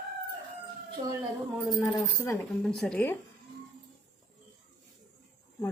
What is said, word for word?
Shoulder మూడున్నర వస్తుందండి compulsory.